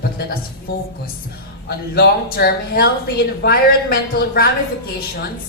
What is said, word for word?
but let us focus on long-term healthy environmental ramifications